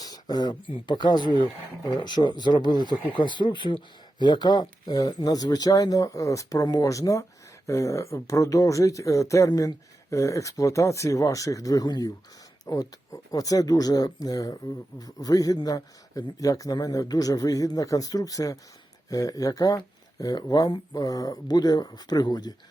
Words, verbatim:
показую, що зробили таку конструкцію, яка надзвичайно спроможна продовжити термін експлуатації ваших двигунів. От, оце дуже вигідна, як на мене, дуже вигідна конструкція, яка вам буде в пригоді.